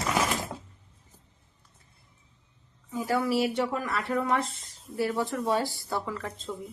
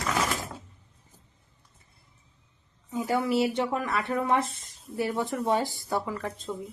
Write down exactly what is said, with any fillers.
এটাও মেয়ের যখন আঠেরো মাস দেড় বছর বয়স তখনকার ছবি।